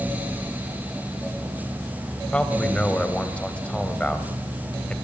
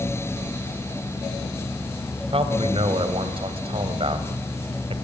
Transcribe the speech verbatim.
Probably know what I want to talk to Tom about.